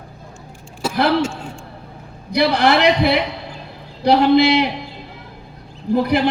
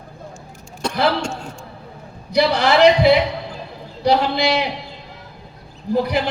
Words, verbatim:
हम जब आ रहे थे तो हमने मुख्यमंत्री